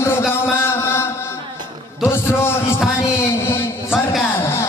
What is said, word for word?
हाम्रो गाउँमा दोस्रो स्थानीय सरकार